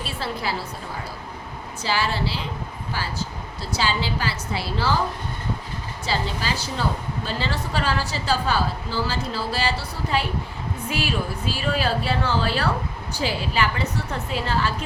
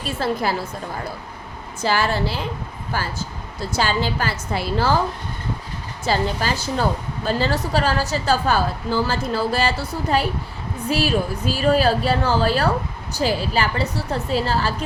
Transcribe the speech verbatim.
એકી સંખ્યાનો સરવાળો ચાર અને પાંચ, તો ચાર ને પાંચ થાય નવ, ચાર ને પાંચ નવ, બંનેનો શું કરવાનો છે તફાવત, નવમાંથી નવ ગયા તો શું થાય ઝીરો, ઝીરો એ અગિયારનો અવયવ છે એટલે આપણે શું થશે એના આખી